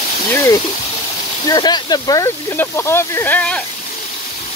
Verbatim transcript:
You! Your hat, the bird's gonna fall off your hat!